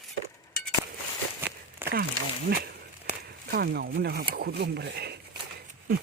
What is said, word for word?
ข้างเหงาเนี่ยข้างเหงามันนะครับขุดลงไปเลย